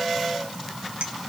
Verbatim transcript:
(no speech)